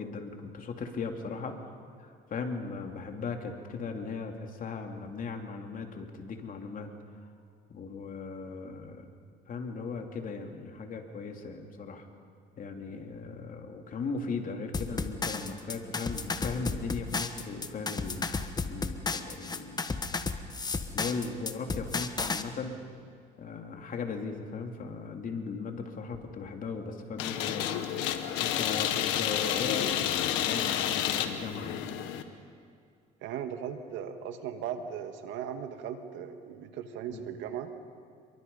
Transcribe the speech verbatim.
جدا كنت شاطر فيها بصراحة. فاهم، بحبها كانت كده اللي هي تحسها مبنية على المعلومات وبتديك معلومات و فاهم اللي هو كده، يعني حاجة كويسة يعني بصراحة. يعني آه، وكمان مفيدة غير كده، إن أنت لما فاهم فاهم فاهم الدنيا في مصر وفاهم ال- اللي هو الجغرافيا في مصر عامة. آه، حاجة لذيذة فاهم. فدي المادة بصراحة كنت بحبها وبستفاد منها يعني. أنت كنت إيه رأيك في الجامعة؟ يعني انا دخلت اصلا بعد ثانويه عامه، دخلت كمبيوتر ساينس في الجامعه.